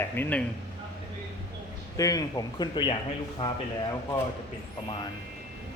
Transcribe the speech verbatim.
กนิดนึงซึ่งผมขึ้นตัวอย่างให้ลูกค้าไปแล้วก็จะเป็นประมาณ